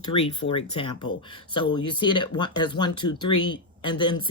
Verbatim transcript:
three, for example. So you see it as one, two, three, and then